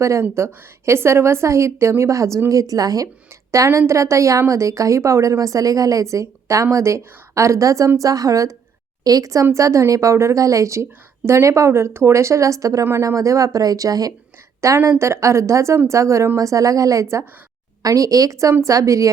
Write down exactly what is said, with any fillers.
इथपर्यंत हे सर्व साहित्य मी भाजून घेतलं आहे। त्यानंतर आता यामध्ये काही पावडर मसाले घालायचे। त्यामध्ये अर्धा चमचा हळद, एक चमचा धणे पावडर घालायची। धणे पावडर थोड्याशा जास्त प्रमाणामध्ये वापरायची आहे। त्यानंतर अर्धा चमचा गरम मसाला घालायचा आणि एक चमचा बिर्याणी